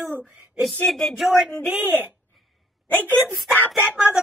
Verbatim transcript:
do the shit that Jordan did. They couldn't stop that mother